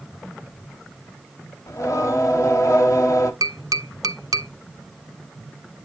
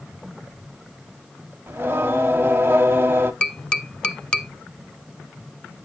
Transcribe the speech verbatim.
(no speech)